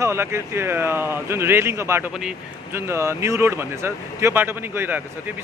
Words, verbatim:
होला कि त्यो जुन रेलिङको बाटो पनि जुन न्यू रोड भन्ने छ त्यो बाटो पनि गइरहेको छ त्यो